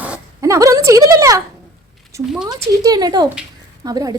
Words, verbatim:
എന്നാ അവരൊന്നും ചെയ്തില്ലല്ലോ, ചുമ്മാ ചീറ്റ് ചെയ്യണം കേട്ടോ. അവർ